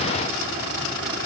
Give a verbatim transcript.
(no speech)